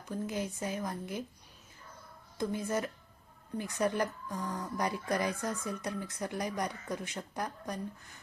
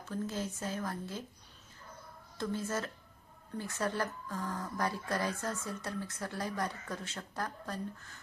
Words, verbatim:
कापून घ्यायचं आहे वांगे. तुम्ही जर मिक्सरला बारीक करायचं असेल तर मिक्सरलाही बारीक करू शकता, पण